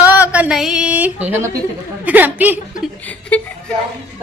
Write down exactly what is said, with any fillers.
का नाही पी